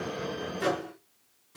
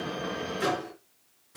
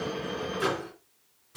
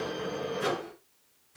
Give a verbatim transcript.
(no speech)